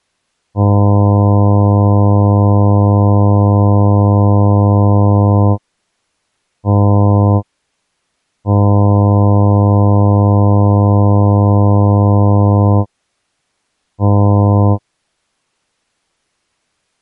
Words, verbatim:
(no speech)